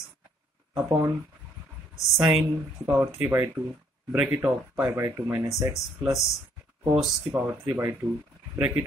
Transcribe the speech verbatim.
upon sin की power three by two bracket of pi by two minus x plus cos की power three by two bracket